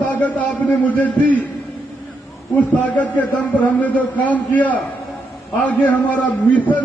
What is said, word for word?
ताकत आपने मुझे दी, उस ताकत के दम पर हमने जो काम किया, आगे हमारा मिशन